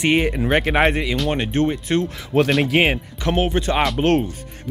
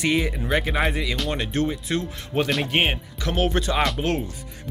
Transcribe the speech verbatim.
see it and recognize it and want to do it too, well then again, come over to our blues.